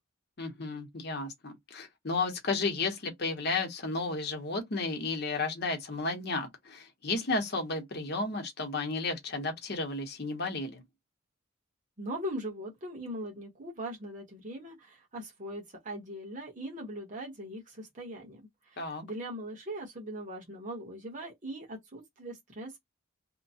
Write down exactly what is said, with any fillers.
Мгм. Ясно. Ну а вот скажи, если появляются новые животные или рождается молодняк, есть ли особые приемы, чтобы они легче адаптировались и не болели? Новым животным и молодняку важно дать время освоиться отдельно и наблюдать за их состоянием. Так. Для малышей особенно важно молозиво и отсутствие стресса.